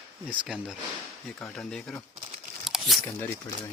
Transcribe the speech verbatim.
इसके अंदर ये कार्टन देख रहे हो, इसके अंदर ही पड़े हुए